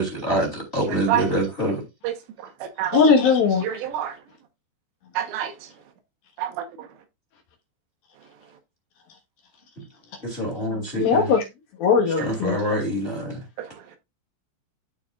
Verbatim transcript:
I had to open this bit back up. What is doing? Here you are at night. It's your own shit. Yeah, for sure. Stir fry right, eat nine.